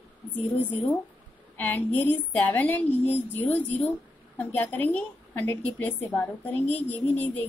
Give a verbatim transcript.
Zero zero and here is seven and here is zero zero. हम क्या करेंगे, hundred की प्लेस से बारह करेंगे, ये भी नहीं देगा।